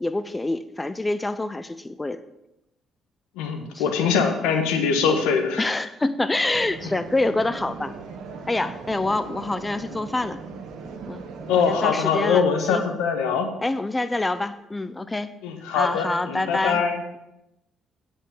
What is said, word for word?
也不便宜，反正这边交通还是挺贵的。嗯，我挺想按距离收费的。对，各有各的好吧。哎呀，哎呀，我我好像要去做饭了。嗯。哦，好，好，那我们下次再聊。哎，我们现在再聊吧。嗯 ，OK。嗯，好的，好，好，拜拜。拜拜。